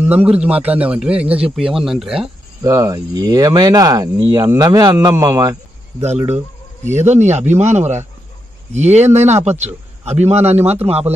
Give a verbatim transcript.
అన్నం గురించి మాట్లాడినావంటే ఇంకా చెప్పు ఏమన్నంటే ఏమైనా నీ అన్నమే అన్నం మామ. దలుడు ఏదో నీ అభిమానం రా, ఏందైనా ఆపచ్చు, అభిమానాన్ని మాత్రం ఆపలే.